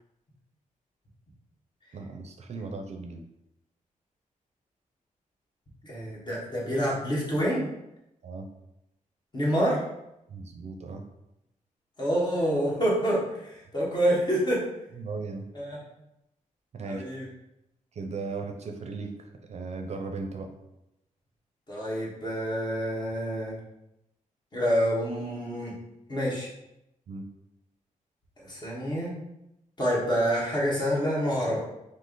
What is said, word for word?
لا مستحيل ما تعرفش تجيب. آه، ده ده بيلعب ليفت وينج. اه نيمار. مظبوط اه. اوه طب كويس. اه يعني. ماشي. حبيبي. كده واحد صفر ليك. آه جرب انت بقى. طيب آه، آه، مم، ماشي. مم. ثانية. طيب آه، حاجة سهلة، نوع عربي.